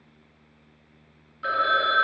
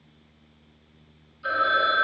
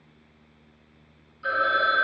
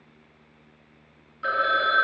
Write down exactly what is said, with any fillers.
(no speech)